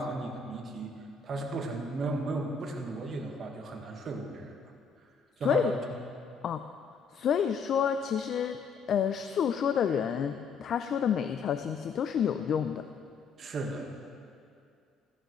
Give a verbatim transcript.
和你的谜题它是不成没有没有不成逻辑的话，就很难说服别人。所以，哦，所以说其实呃，诉说的人他说的每一条信息都是有用的。是的。